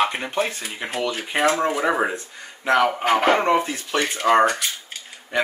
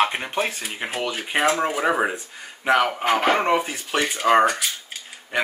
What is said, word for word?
lock it in place, and you can hold your camera, whatever it is. Now, um, I don't know if these plates are